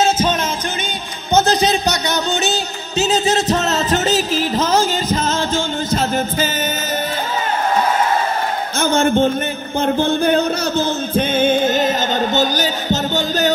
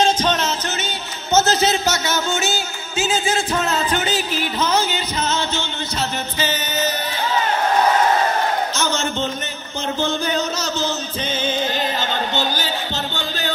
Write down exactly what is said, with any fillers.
ছড়া ছড়ি পঞ্চাশের পাকা বুড়ি টিনেজের ছড়া ছড়ি কি ঢঙের সাজন সাজছে আবার বললে পর বলবে ওরা বলছে আবার বললে পর বলবে